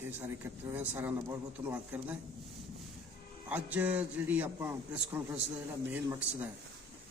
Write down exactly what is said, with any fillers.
ਇਹ ਸਾਰੇ ਇਕੱਠੇ ਹੋਏ, ਸਾਰਿਆਂ ਦਾ ਬਹੁਤ ਬਹੁਤ ਧੰਨਵਾਦ ਕਰਦਾ। ਅੱਜ ਜਿਹੜੀ ਆਪਾਂ ਪ੍ਰੈਸ ਕਾਨਫਰੰਸ ਦਾ ਜਿਹੜਾ ਮੇਨ ਮਕਸਦ ਹੈ